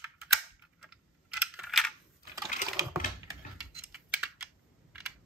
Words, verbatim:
(no speech)